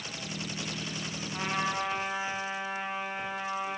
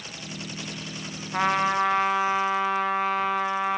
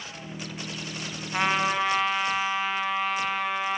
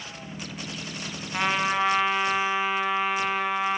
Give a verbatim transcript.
(no speech)